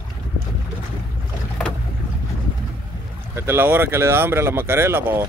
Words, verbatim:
Esta es la hora que le da hambre a la macarela, pa.